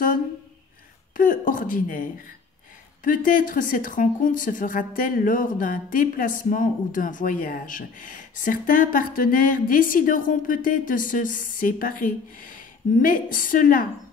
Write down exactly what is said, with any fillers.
personne peu ordinaire. Peut-être cette rencontre se fera-t-elle lors d'un déplacement ou d'un voyage. Certains partenaires décideront peut-être de se séparer, mais cela